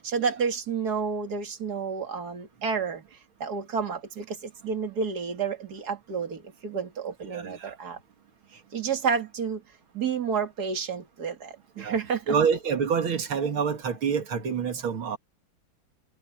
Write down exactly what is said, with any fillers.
so that there's no there's no um error that will come up. It's because it's gonna delay the the uploading if you're going to open Yeah, yeah, another app. You just have to be more patient with yeah. it. Because, yeah, because it's having our thirty thirty minutes um,